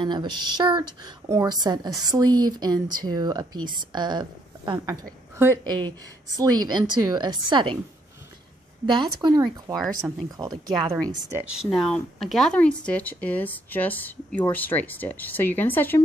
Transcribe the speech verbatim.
of a shirt, or set a sleeve into a piece of, um, I'm sorry, put a sleeve into a setting. That's going to require something called a gathering stitch. Now, a gathering stitch is just your straight stitch. So you're going to set your